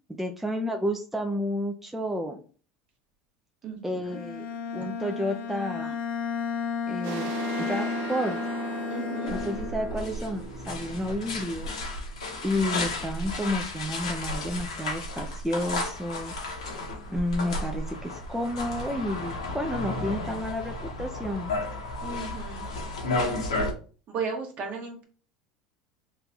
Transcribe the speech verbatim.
De hecho, a mí me gusta mucho Ujú. eh, un Toyota eh, RAV cuatro. No sé si sabe cuáles son. Salió uno híbrido y lo estaban promocionando, más demasiado espacioso. mm, Me parece que es cómodo y bueno, no tiene tan mala reputación. Alright, Ujú. now we start. Voy a buscarlo en